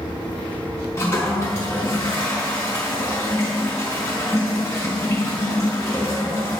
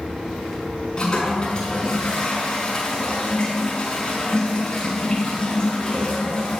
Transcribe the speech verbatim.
(no speech)